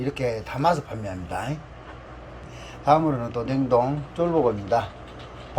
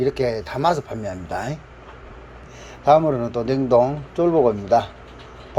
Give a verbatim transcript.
이렇게 담아서 판매합니다. 다음으로는 또 냉동 쫄보고입니다.